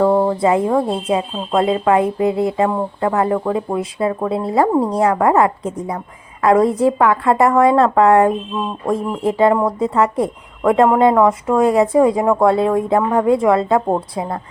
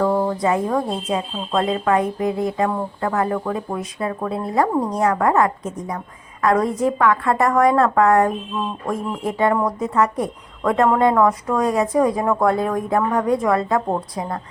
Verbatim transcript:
তো যাই হোক, এই যে এখন কলের পাইপের এটা মুখটা ভালো করে পরিষ্কার করে নিলাম, নিয়ে আবার আটকে দিলাম। আর ওই যে পাখাটা হয় না, ওই এটার মধ্যে থাকে, ওইটা মনে হয় নষ্ট হয়ে গেছে, ওই জন্য কলের ওইরকমভাবে জলটা পড়ছে না।